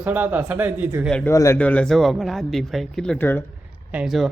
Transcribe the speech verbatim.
સડાતા સડાઈ દીધું છે ડોલે ડોલે જોવા પણ હાર્દિકભાઈ કેટલું ઢોળો અહીં જો